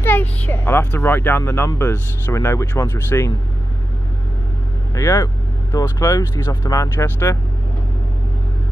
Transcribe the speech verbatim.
station. I'll have to write down the numbers so we know which ones we've seen. There you go. Door's closed. He's off to Manchester.